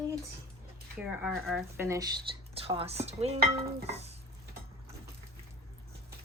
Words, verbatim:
Here are our finished tossed wings.